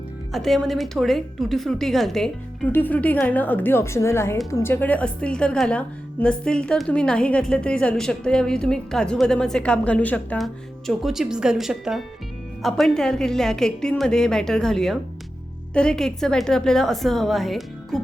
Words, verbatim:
आता यामध्ये मी थोडे टुटी फ्रुटी घालते. टुटी फ्रुटी घालणं अगदी ऑप्शनल आहे, तुमच्याकडे असतील तर घाला, नसतील तर तुम्ही नाही घातलं तरी चालू शकतं. यावेळी तुम्ही काजू बदामाचे काप घालू शकता, चोको चिप्स घालू शकता. आपण तयार केलेल्या केक टीनमध्ये हे बॅटर घालूया. तर हे केकचं बॅटर आपल्याला असं हवं आहे. खूप